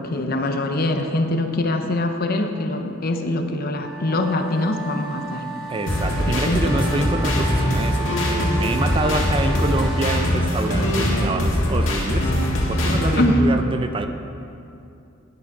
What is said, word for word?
que la mayoría de la gente no quiere hacer afuera lo que lo, es lo que lo, los latinos vamos a hacer. Exacto. Y mira que yo no estoy en contraposición a eso. Me he matado acá en Colombia en restaurantes que trabajan horribles porque no logran cuidar de mi país.